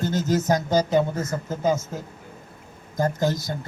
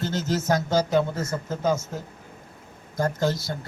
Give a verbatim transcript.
तिने जे सांगतात त्यामध्ये सत्यता असते, त्यात काही शंका